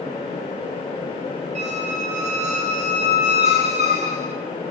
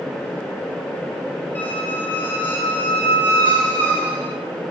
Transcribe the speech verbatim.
(no speech)